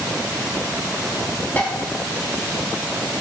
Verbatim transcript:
(no speech)